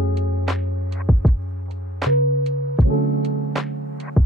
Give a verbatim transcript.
(no speech)